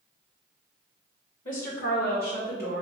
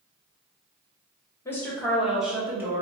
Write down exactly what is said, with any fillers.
Mister Carlyle shut the door